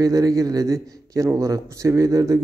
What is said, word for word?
seviyelere geriledi. Genel olarak bu seviyelerde